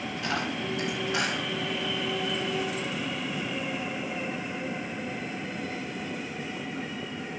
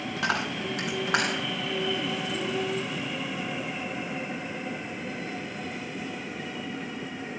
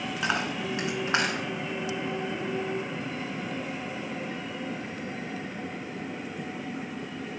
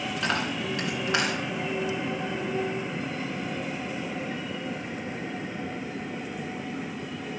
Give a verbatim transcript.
(no speech)